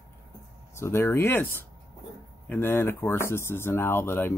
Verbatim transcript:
So there he is. And then, of course, this is an owl that I